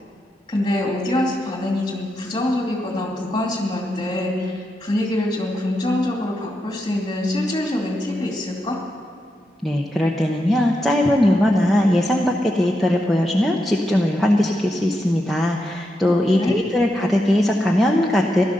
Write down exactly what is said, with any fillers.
근데 오디언스 반응이 좀 부정적이거나 무관심할 때 분위기를 좀 긍정적으로 바꿀 수 있는 실질적인 팁이 있을까? 네, 그럴 때는요, 짧은 유머나 예상 밖의 데이터를 보여주며 집중을 환기시킬 수 있습니다. 또 이 그래? 데이터를 다르게 해석하면 같은